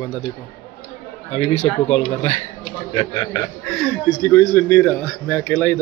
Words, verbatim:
बंदा देखो अभी भी सबको कॉल कर रहा है इसकी कोई सुन नहीं रहा, मैं अकेला ही